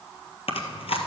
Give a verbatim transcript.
(no speech)